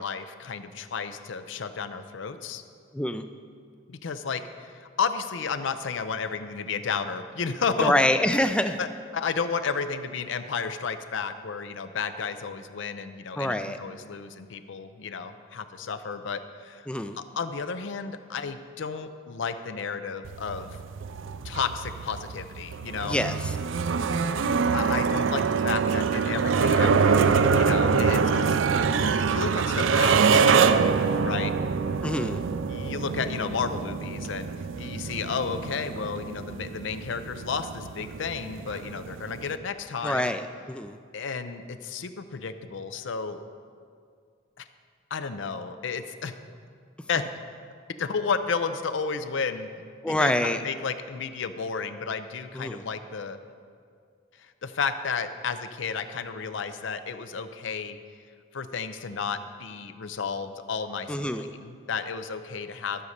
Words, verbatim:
life kind of tries to shove down our throats. Mhm. Because, like, obviously, I'm not saying I want everything to be a downer, you know? Right. I I don't want everything to be an Empire Strikes Back where, you know, bad guys always win and, you know, innocents Right. always lose and people, you know, have to suffer, but Mhm. o on the other hand, I don't like the narrative of toxic positivity, you know? Yes. I I don't like the fact that in everything that we do, you know, it's right? Mhm. You look at, you know, Marvel movies and you see, "Oh, okay, well, you know, the ma the main characters lost this big thing, but, you know, they're gonna get it next time." Right. Mhm. And it's super predictable, so I don't know. I it's I don't want villains to always win because that would Right. make, like, media boring, but I do kind of Mhm. like the the fact that as a kid, I kinda realized that it was okay for things to not be resolved all nice and Mhm. clean, that it was okay to have